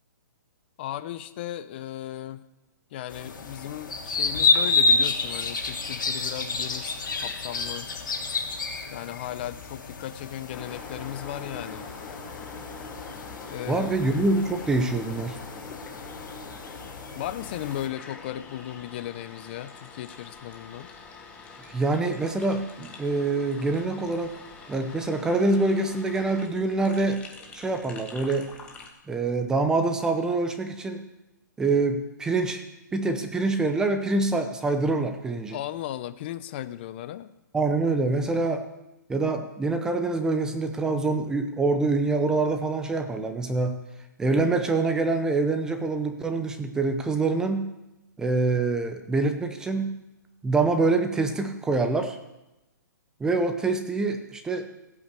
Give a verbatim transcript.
Abi işte eee, yani bizim şeyimiz böyle biliyorsun hani Türk kültürü biraz geniş kapsamlı. Yani hala çok dikkat çeken geleneklerimiz var yani. Var ve Eee, yürü yürü çok değişiyor bunlar. var mı senin böyle çok garip bulduğun bir geleneğimiz ya Türkiye içerisinde bulunan? Yani mesela e, gelenek olarak evet, mesela Karadeniz bölgesinde genelde düğünlerde şey yaparlar. Böyle e, damadın sabrını ölçmek için e, pirinç bir tepsi pirinç verirler ve pirinç say- saydırırlar pirinci. Allah Allah, pirinç saydırıyorlar ha. Aynen öyle. Mesela ya da yine Karadeniz bölgesinde Trabzon, Ü- Ordu, Ünye oralarda falan şey yaparlar. Mesela evlenme çağına gelen ve evlenecek olduklarını düşündükleri kızlarının eee, belirtmek için dama böyle bir testi koyarlar. Ve o testiyi işte